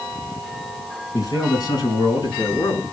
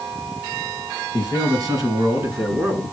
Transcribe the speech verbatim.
You feel that such a world, if there were